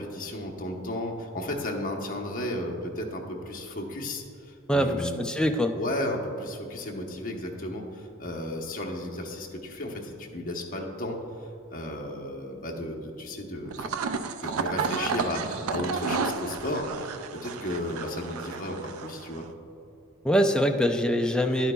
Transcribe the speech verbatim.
Répétition en temps de temps, en fait, ça le maintiendrait, heu, peut-être un peu plus focus, Ouais, un peu plus heu motivé, quoi. ouais, un peu plus focus et motivé exactement, heu, sur les exercices que tu fais. En fait, si tu lui laisses pas le temps, heu, bah, de de tu sais, de de de réfléchir à à autre chose qu'au sport, peut-être que, bah, ça le motiverait encore plus, tu vois? Ouais, c'est vrai que, bah, j'y avais jamais